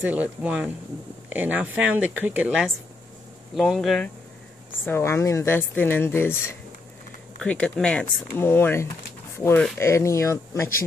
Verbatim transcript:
silhouette one, and I found the Cricut lasts longer, so I'm investing in this Cricut mats more for any of my